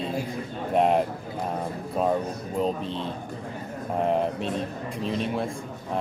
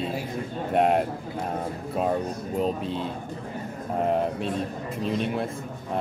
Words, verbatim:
that um, Gar will be uh, maybe communing with.